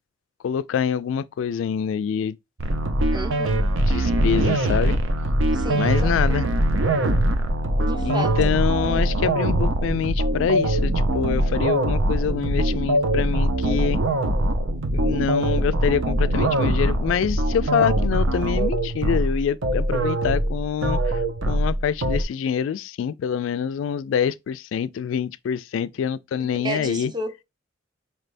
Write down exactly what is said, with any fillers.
colocar em alguma coisa ainda e Uhum. despesa, sabe? Sim, Mais nada. de fato. Então, acho que abri um pouco minha mente pra isso. Tipo, eu faria alguma coisa, algum investimento pra mim que não gastaria completamente meu dinheiro. Mas se eu falar que não, também é mentira. Eu ia aproveitar com, com uma parte desse dinheiro, sim, pelo menos uns dez por cento, vinte por cento, e eu não tô nem É aí. disso,